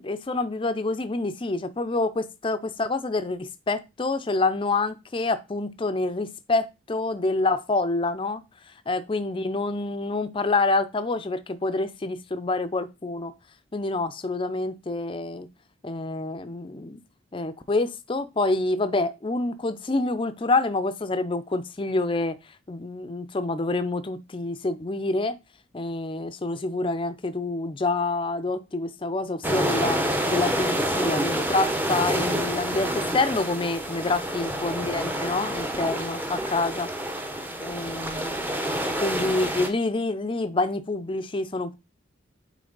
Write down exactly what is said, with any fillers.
e sono abituati così, quindi sì, c'è proprio questa, questa cosa del rispetto, ce l'hanno anche appunto nel rispetto della folla, no? Eh, quindi non, non parlare a alta voce perché potresti disturbare qualcuno. Quindi no, assolutamente ehm, eh, questo. Poi, vabbè, un consiglio culturale, ma questo sarebbe un consiglio che mm, insomma dovremmo tutti seguire, eh, sono sicura che anche tu già adotti questa cosa, ossia quella della pulizia, che tratta l'ambiente esterno come, come tratti il tuo ambiente, no? Interno, a casa. Eh, quindi lì, lì, lì i bagni pubblici sono